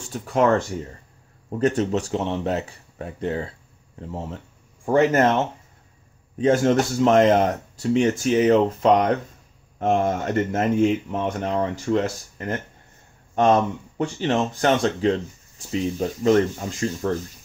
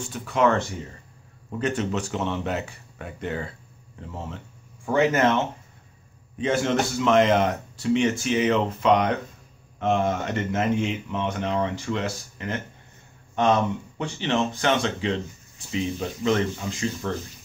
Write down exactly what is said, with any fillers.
of cars here. We'll get to what's going on back back there in a moment. For right now, you guys know this is my uh, Tamiya T A O five. Uh, I did ninety-eight miles an hour on two S in it, um, which, you know, sounds like good speed, but really I'm shooting for